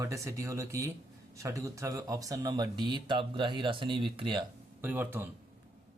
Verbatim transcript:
ঘটে সেটি হলো কি, সঠিক উত্তর হবে অপশন নাম্বার ডি, তাপগ্রাহী রাসায়নিক বিক্রিয়া পরিবর্তন।